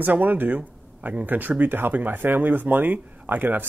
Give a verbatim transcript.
things I want to do. I can contribute to helping my family with money. I can have